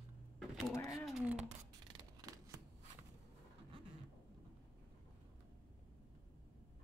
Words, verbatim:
Wow.